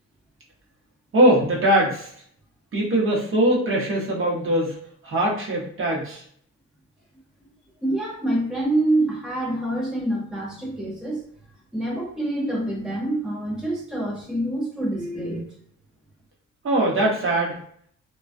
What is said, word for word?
Oh, the tags. People were so precious about those heart shaped tags. Yeah, my friend had hers in uh, plastic cases. Never played uh, with them, uh, just uh, she used to display it. Oh, that's sad.